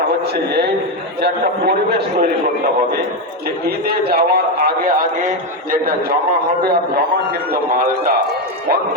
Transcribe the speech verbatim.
হচ্ছে এই যে একটা পরিবেশ তৈরি করতে হবে যে ঈদে যাওয়ার আগে আগে যেটা জমা হবে আর জমা কিন্তু মালটা